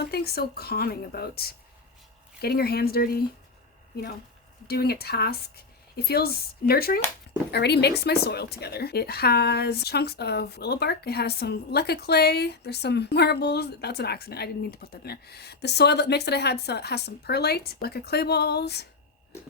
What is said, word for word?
Something so calming about getting your hands dirty, you know, doing a task. It feels nurturing. I already mixed my soil together. It has chunks of willow bark. It has some leca clay. There's some marbles. That's an accident. I didn't need to put that in there. The soil that mix that I had has some perlite, leca clay balls,